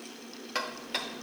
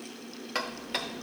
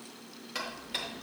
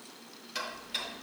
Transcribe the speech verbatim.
(no speech)